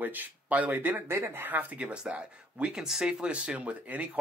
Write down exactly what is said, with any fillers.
which, by the way, they didn't, they didn't have to give us that. We can safely assume with any